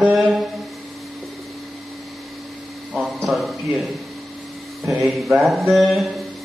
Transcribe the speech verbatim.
entre pied پیوند